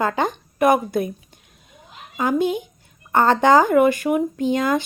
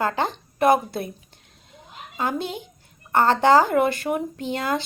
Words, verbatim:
কাটা টক দই। আমি আদা, রসুন, পেঁয়াজ,